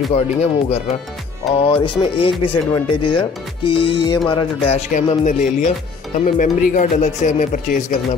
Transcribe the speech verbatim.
Recording है वो कर रहा। और इसमें एक डिसएडवांटेज है कि ये हमारा जो डैश कैम है हमने ले लिया, हमें मेमोरी कार्ड अलग से हमें परचेज़ करना